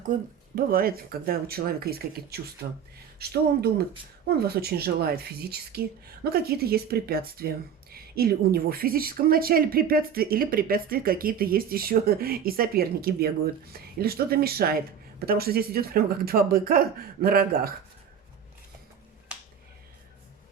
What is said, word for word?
Такое бывает, когда у человека есть какие-то чувства. Что он думает? Он вас очень желает физически, но какие-то есть препятствия. Или у него в физическом начале препятствия, или препятствия какие-то есть еще, и соперники бегают. Или что-то мешает, потому что здесь идет прямо как два быка на рогах.